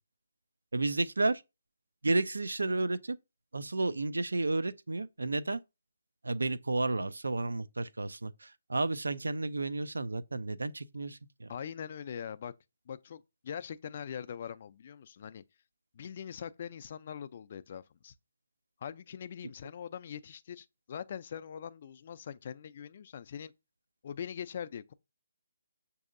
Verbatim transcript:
E, bizdekiler gereksiz işleri öğretip asıl o ince şeyi öğretmiyor. E, neden? E, beni kovarlarsa bana muhtaç kalsınlar. Abi sen kendine güveniyorsan zaten neden çekiniyorsun ki ya? Aynen öyle ya. Bak bak çok gerçekten her yerde var ama biliyor musun? Hani bildiğini saklayan insanlarla doldu etrafımız. Halbuki ne bileyim sen o adamı yetiştir. Zaten sen o alanda uzmansan kendine güveniyorsan senin o beni geçer diye